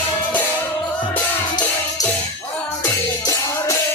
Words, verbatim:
(no speech)